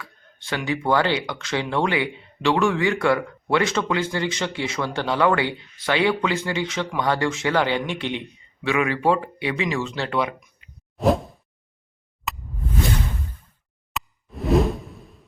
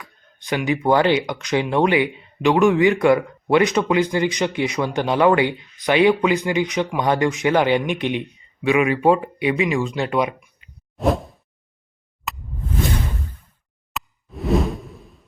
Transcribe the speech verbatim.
संदीप वारे, अक्षय नवले, दगडू वीरकर, वरिष्ठ पोलीस निरीक्षक यशवंत नलावडे, सहाय्यक पोलीस निरीक्षक महादेव शेलार यांनी केली. Bureau report, AB news network.